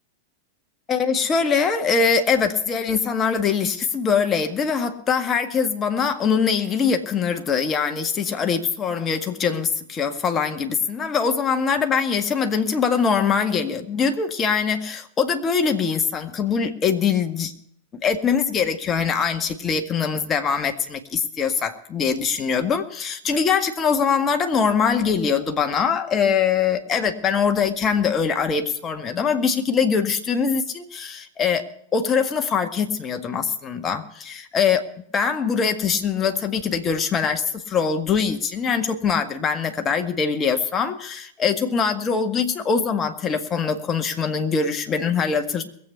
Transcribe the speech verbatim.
Eee, şöyle, eee, evet, diğer insanlarla da ilişkisi böyleydi ve hatta herkes bana onunla ilgili yakınırdı. Yani, işte, hiç arayıp sormuyor, çok canımı sıkıyor falan gibisinden ve o zamanlarda ben yaşamadığım için bana normal geliyor. Diyordum ki, yani, o da böyle bir insan, kabul edilc etmemiz gerekiyor, hani, aynı şekilde yakınlığımızı devam ettirmek istiyorsak diye düşünüyordum. Çünkü gerçekten o zamanlarda normal geliyordu bana. Eee, evet, ben oradayken de öyle arayıp sormuyordu ama bir şekilde görüştüğümüz için, eee, o tarafını fark etmiyordum aslında. Eee, ben buraya taşındığımda tabii ki de görüşmeler sıfır olduğu için, yani, çok nadir ben ne kadar gidebiliyorsam, eee, çok nadir olduğu için o zaman telefonla konuşmanın, görüşmenin hâl hatır